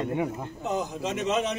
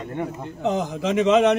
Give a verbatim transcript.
धन्यवाद।